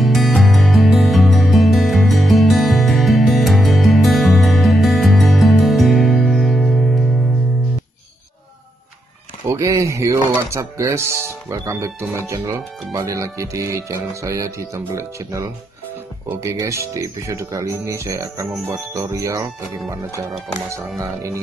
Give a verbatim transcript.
Oke, okay, yo what's up guys, welcome back to my channel. Kembali lagi di channel saya di Template Channel. Oke okay guys, di episode kali ini saya akan membuat tutorial bagaimana cara pemasangan ini